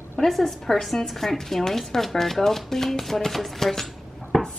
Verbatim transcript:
What is this person's current feelings for Virgo, please? What is this person?